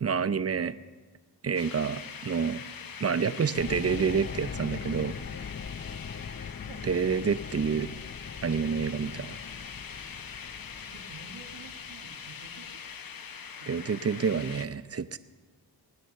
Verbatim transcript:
まあアニメ映画の、まあ略してデレデレってやつなんだけど、デレデレっていうアニメの映画見た。デレデレではね、